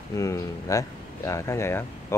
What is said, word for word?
嗯，来啊，看一下呀。